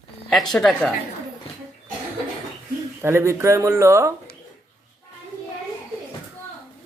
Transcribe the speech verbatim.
একশো টাকা। তাহলে বিক্রয় মূল্য